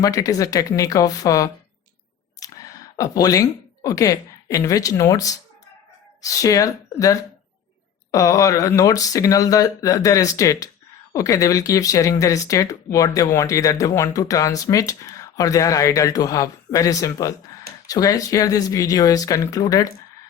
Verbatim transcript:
but it is a technique of uh, a polling, okay, in which nodes share their uh, or nodes signal the, the their state. Okay, they will keep sharing their state, what they want, either they want to transmit or they are idle to hub. Very simple. So guys, here this video is concluded.